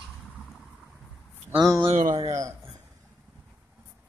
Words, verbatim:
Oh, look what I got.